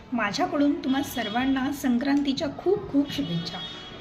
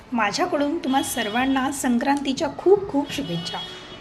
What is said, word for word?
माझ्याकडून तुम्हा सर्वांना संक्रांतीच्या खूप खूप शुभेच्छा।